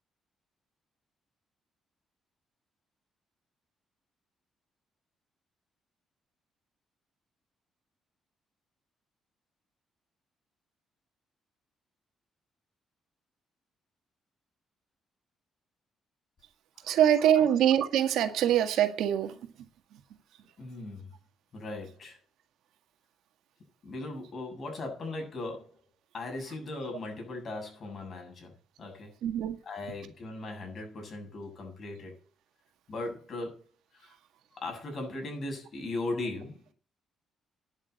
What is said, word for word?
So I think these things actually affect you. Hmm. Right. Because uh, what's happened, like uh, I received the multiple tasks from my manager. Okay, Mhm. I given my hundred percent to complete it, but uh, after completing this E O D,